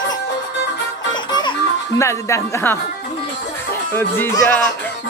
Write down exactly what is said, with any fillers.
那是蛋挞。我记着。